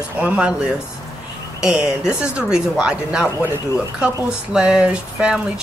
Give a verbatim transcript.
on my list, and this is the reason why I did not want to do a couple slash family